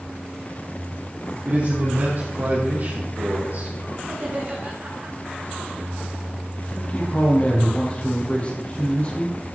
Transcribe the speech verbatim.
It is an immense privation for us. What do you call a man who wants to embrace the human speak?